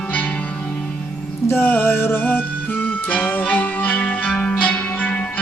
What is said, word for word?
ได้รักจริงใจ